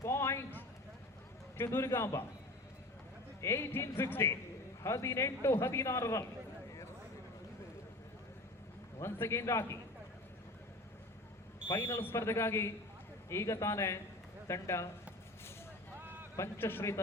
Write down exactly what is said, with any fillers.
Point ಚಿದುರ್ಗಾಂಬ eighteen sixteen ಹದಿನೆಂಟು ಹದಿನಾರು run. Once again rakhi final ಸ್ಪರ್ಧೆಗಾಗಿ ಈಗ ತಾನೇ ತಂಡ ಪಂಚಶ್ರೀ